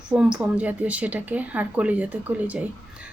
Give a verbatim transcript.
Foam foam জাতীয় সেটাকে, আর কলিজাতে কলিজাই।